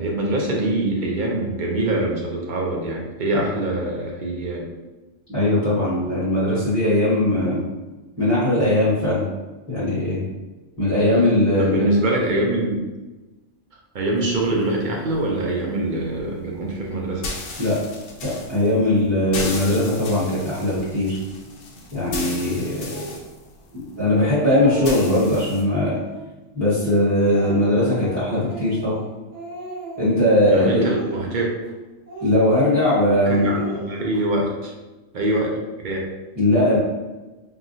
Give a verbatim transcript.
المدرسة دي أيام جميلة مش هتتعوض يعني، هي أحلى أيام. ايوه طبعا، المدرسة دي ايام من احلى الايام فعلا يعني، من الايام طب اللي بالنسبة لك أيام ال... أيام الشغل دلوقتي أحلى ولا أيام ال- اللي كنت فيها في المدرسة؟ لا لا، ايام المدرسة طبعا كانت احلى بكتير يعني. انا بحب ايام الشغل برضه عشان ما، بس المدرسة كانت احلى بكتير طبعا. انت يعني أنت لو هترجع لو هرجع ب... أي وقت، أي وقت يعني. لا